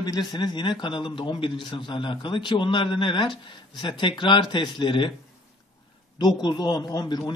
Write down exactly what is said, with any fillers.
Bilirsiniz yine kanalımda on birinci sınıfla alakalı ki onlar da neler? Mesela tekrar testleri dokuz, on, on bir, on iki